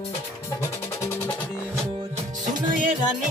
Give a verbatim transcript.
सुना ये रानी